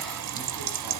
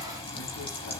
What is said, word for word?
(no speech)